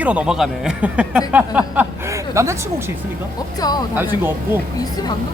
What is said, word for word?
킬로 넘어가네. 남자친구 혹시 있습니까? 없죠. 남자친구 없고. 있으면 안